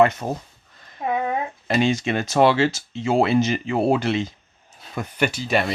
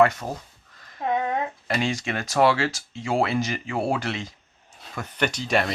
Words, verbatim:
rifle, and he's going to target your, your orderly for thirty damage.